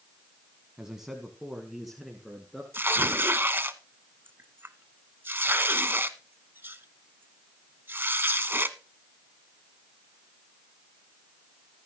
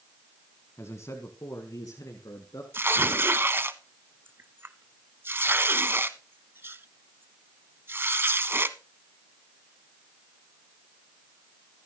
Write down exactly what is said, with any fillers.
As I said before, he is heading for a duck.